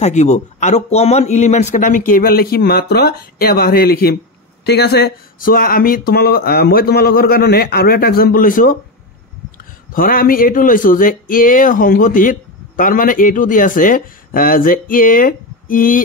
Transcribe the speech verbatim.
থাকিব আৰু common elements কেটা আমি কেইবাৰ লিখিম মাত্ৰ এবাৰহে লিখিম ঠিক আছে সো আমি তোমালোক মই তোমালোকৰ কাৰণে আৰু এটা एग्जांपल লৈছো ধৰা আমি এইটো লৈছো যে a সংহতিত তাৰ মানে এইটো দি আছে যে a e